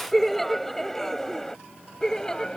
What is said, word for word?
(no speech)